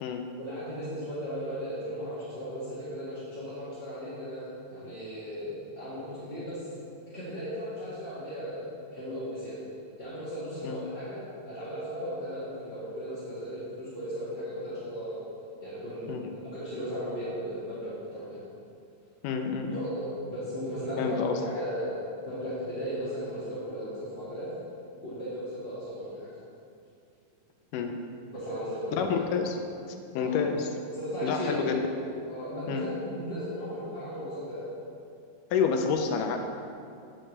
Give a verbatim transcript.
مم. وانا عندي بيزنس والدي عمال يقول لي انا قافله ما اعرفش اصوره، بس الفكره ان انا ان شاء الله ناوي اشتغل عليه، ان انا يعني اعمل كونتنت كتير. بس كبدايه طبعا مش عايز اشتغل عمليه حلوه قوي بزياده. يعني ممكن مثلا نص مليون مم. ولا حاجه اتعاملها في الاول، وبعد كده ممكن لو ربنا مثلا رزقني بفلوس كويسه ولا حاجه وكده ان شاء الله، يعني اكون مم. ممكن اشتري مثلا عربيه بمبلغ محترم يعني مم. ان شاء مم. الله. بس ممكن مثلا ابدا فهمت اول قصدك. حاجه مبلغ بدائي مثلا، مثلا قول مثلا سبعة آلاف، والباقي بقى مثلا بقى اصور حاجات اكتر مم. مثلا على لا، سبوتيفاي. ممتاز. اه ممتاز. بس بدفع لا، حلو نفسي. جدا. اه ما انت زي مم. الناس اللي معاهم حاجات عامله وسط يعني. ايوه، بس بص، انا